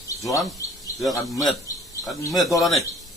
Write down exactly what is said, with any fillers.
Juan, dia akan met, kan met dolar nih.